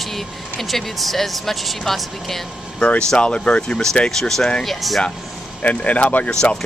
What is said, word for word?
She contributes as much as she possibly can. Very solid, very few mistakes, you're saying? Yes. Yeah. And, and how about yourself?